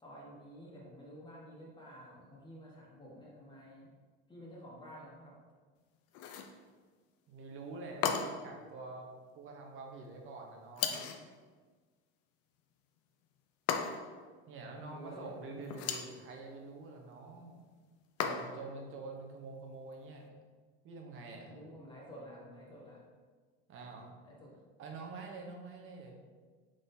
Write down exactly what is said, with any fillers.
ซอยนี้แต่ผมไม่รู้บ้านนี้หรือเปล่าพี่มาขังผมเนี่ยทำไมพี่เป็นเจ้าของบ้านหรือเปล่ามีรู้เลยกักตัวผู้กระทำความผิดไว้ก่อนนะน้องเนี่ยน้องมาส่งดึกๆใครจะไม่รู้ล่ะน้องโจรเป็นโจรเป็นขโมยขโมยเงี้ยพี่ทำไงอ่ะผมไลฟ์สดแล้วไลฟ์สดแล้วอ้าวไลฟ์สดเออน้องไลฟ์เลยน้องไลฟ์เลย